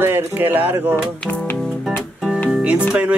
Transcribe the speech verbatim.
Qué largo. Inspe